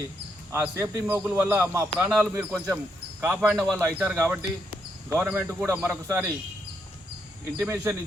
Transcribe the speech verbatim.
ఆ సేఫ్టీ మోగుల వల్ల మా ప్రాణాలు మీరు కొంచెం కాపాడిన వాళ్ళు అవుతారు కాబట్టి గవర్నమెంట్ కూడా మరొకసారి ఇంటిమేషన్